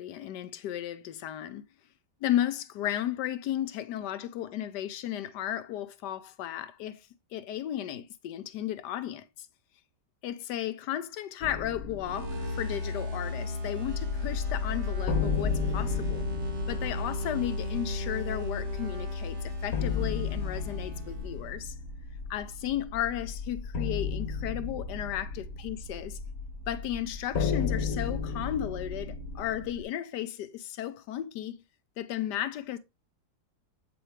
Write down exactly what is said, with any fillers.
and intuitive design. The most groundbreaking technological innovation in art will fall flat if it alienates the intended audience. It's a constant tightrope walk for digital artists. They want to push the envelope of what's possible, but they also need to ensure their work communicates effectively and resonates with viewers. I've seen artists who create incredible interactive pieces, but the instructions are so convoluted or the interface is so clunky that the magic of